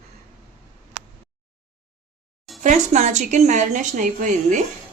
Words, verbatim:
Friends మన chicken marination అయిపోయింది.